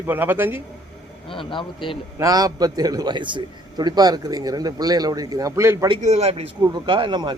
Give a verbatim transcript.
இப்போ நாற்பத்தஞ்சு நாற்பத்தேழு நாற்பத்தேழு வயசு துடிப்பாக இருக்கிறீங்க, ரெண்டு பிள்ளைகளோட இருக்கிறீங்க. பிள்ளைகள் படிக்கிறதுலாம் எப்படி, ஸ்கூல் இருக்கா என்ன மாதிரி?